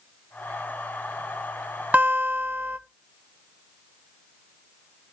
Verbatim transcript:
(no speech)